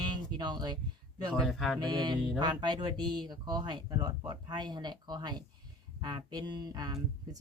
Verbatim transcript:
พี่น้องเอ้ยเรื่องแบบผ่านไปด้วยดีเนาะผ่านไปด้วยดีก็ขอให้ตลอดปลอดภัยนั่นแหละขอให้อ่าเป็นอ่า